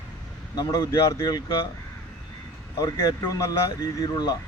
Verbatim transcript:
നമ്മുടെ വിദ്യാർത്ഥികൾക്ക് അവർക്ക് ഏറ്റവും നല്ല രീതിയിലുള്ള